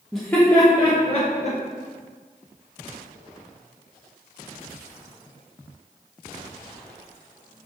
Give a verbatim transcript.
(no speech)